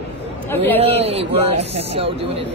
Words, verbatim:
Okay, we're so doing it.